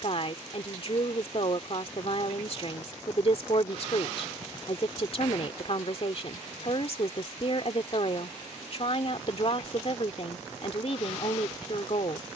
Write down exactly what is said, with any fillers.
sighed, and he drew his bow across the violin strings with a discordant screech, as if to terminate the conversation. Hers was the spear of Ithuriel, trying out the dross of everything, and leaving only the pure gold.